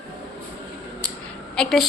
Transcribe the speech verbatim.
একটা